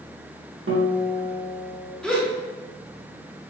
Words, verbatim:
(no speech)